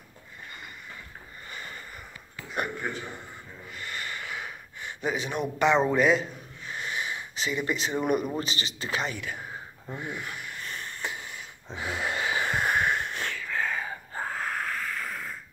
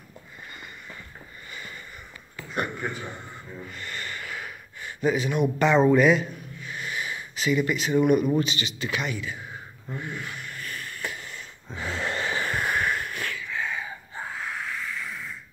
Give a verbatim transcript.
Good job. Yeah. Look, there's an old barrel there. See the bits of the, look, the wood's just decayed. Oh, yeah.